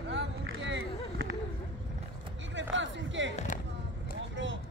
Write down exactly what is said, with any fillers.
Браво, Урке! Играй пас, Урке!